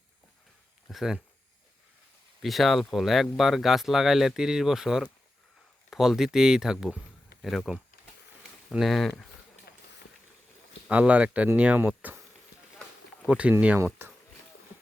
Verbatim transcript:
বুঝছেন, বিশাল ফল। একবার গাছ লাগাইলে তিরিশ বছর ফল দিতেই থাকবো এরকম, মানে আল্লাহর একটা নিয়ামত, কঠিন নিয়ামত।